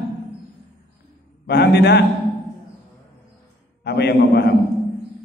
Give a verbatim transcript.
Paham tidak? Apa yang kau paham?